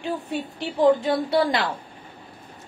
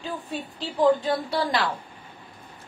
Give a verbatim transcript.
Two fifty পর্যন্ত নাও।